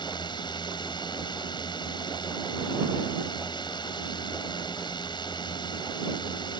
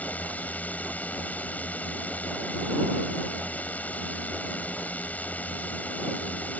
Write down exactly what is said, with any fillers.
(no speech)